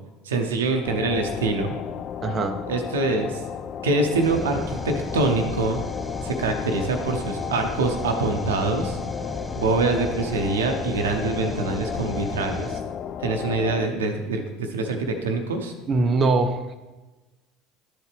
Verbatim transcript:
sencillo de entender el estilo. Ajá. Esto es, ¿qué estilo arquitectónico se caracteriza por sus arcos apuntados, bóvedas de crucería y grandes ventanales con vitrales? ¿Tienes una idea de, de, de, de estilos arquitectónicos? No.